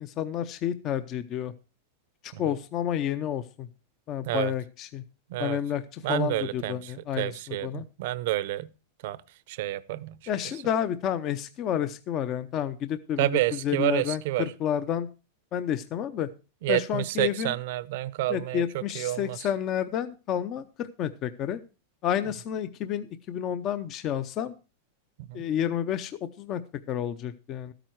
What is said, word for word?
İnsanlar şeyi tercih ediyor. Hı Küçük hı. olsun ama yeni olsun. Ha, Evet. bayağı kişi. Ben Evet. emlakçı Ben de falan da öyle diyordu hani temsil, tavsiye aynısını bana. ederim. Ben de öyle ta, şey yaparım Ya şimdi açıkçası. abi tamam eski var eski var yani tamam gidip de Tabii eski var, bin dokuz yüz ellilerden eski var. kırklardan ben de istemem de. Ya şu anki evim, yetmiş seksenlerden evet, kalmaya çok iyi yetmiş olmaz. seksenlerden kalma kırk metrekare. Hı Aynısını iki bin iki bin ondan bir şey alsam hı. e, yirmi beş otuz metrekare olacaktı yani.